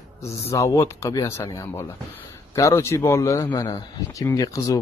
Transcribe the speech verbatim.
zavod qilib yasalgan bolalar. Qarochi bolalar mana kimga qiziq